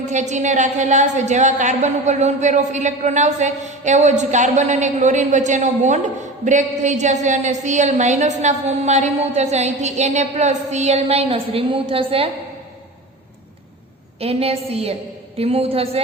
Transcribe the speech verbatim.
ખેંચીને રાખેલા હશે. જેવા કાર્બન ઉપર લોન પેર ઓફ ઇલેક્ટ્રોન આવશે એવો જ કાર્બન અને ક્લોરીન વચ્ચેનો બોન્ડ બ્રેક થઈ જશે અને સીએલ માઇનસના ફોર્મમાં રિમૂવ થશે. અહીંથી Na plus CL minus remove થશે, NaCl રિમૂવ થશે.